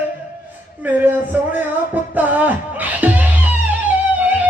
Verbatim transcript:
मेरे सोहणिया पुत्ता